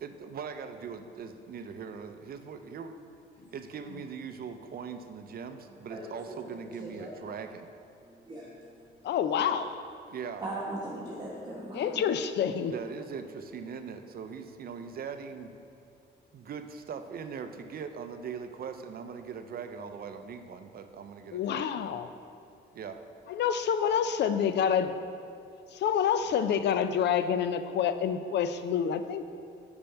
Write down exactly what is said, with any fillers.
It, what I got to do is neither here nor there. Here's what, here, it's giving me the usual coins and the gems, but it's also going to give me a dragon. Oh, wow. Yeah. Interesting. That is interesting, isn't it? So he's, you know, he's adding good stuff in there to get on the daily quest, and I'm going to get a dragon, although I don't need one, but I'm going to get a dragon. Wow. Yeah. I know someone else said they got a, someone else said they got a dragon in a quest, in quest loot. I think